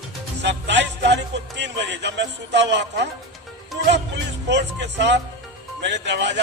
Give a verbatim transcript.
सत्ताईस तारीख को तीन बजे जब मैं सुता हुआ था, पूरा पुलिस फोर्स के साथ मेरे दरवाजा